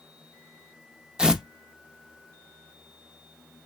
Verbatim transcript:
(no speech)